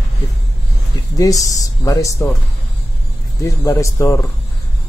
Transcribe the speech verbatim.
if, if this varistor, this varistor